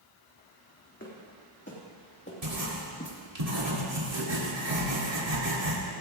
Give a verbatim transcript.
(no speech)